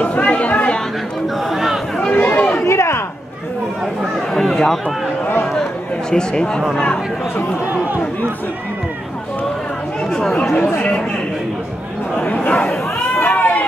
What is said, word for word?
Tira! Il gioco. Sì, sì. No, no.